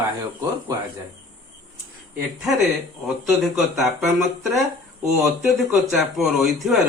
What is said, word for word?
ବାହ୍ୟକୋର କୁହାଯାଏ। ଏଠାରେ ଅତ୍ୟଧିକ ତାପମାତ୍ରା ଓ ଅତ୍ୟଧିକ ଚାପ ରହିଥିବାରୁ